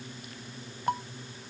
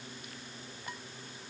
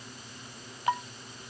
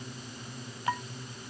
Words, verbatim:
(no speech)